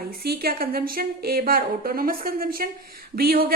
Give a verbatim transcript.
सी क्या कंजम्पशन, ए बार autonomous consumption, B हो गया